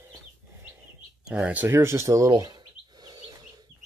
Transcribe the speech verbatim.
All right, so here's just a little